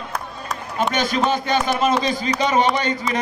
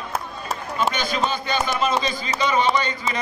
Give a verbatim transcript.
आपल्या शुभास्ते हा सन्मान होतोय, स्वीकार व्हावा हीच विनंती.